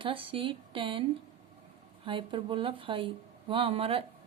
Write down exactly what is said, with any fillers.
था सी ten hyperbola five, वहाँ हमारा